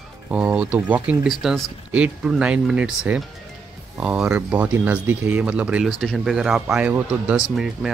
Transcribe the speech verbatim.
तो walking distance eight to nine minutes है और बहुत ही नज़दीक है ये, मतलब रेलवे स्टेशन पे अगर आप आए हो तो दस मिनट में